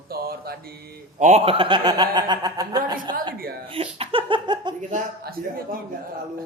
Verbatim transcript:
motor tadi. Oh. Berani sekali dia. Jadi kita tidak apa enggak terlalu